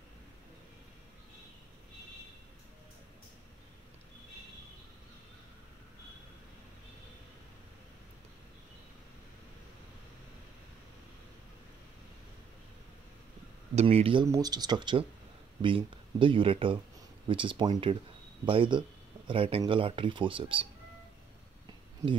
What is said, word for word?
The medial-most structure being the ureter, which is pointed by the right angle artery forceps.